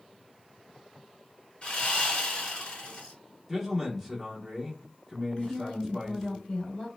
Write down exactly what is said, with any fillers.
Gentlemen, said Henri, commanding silence by his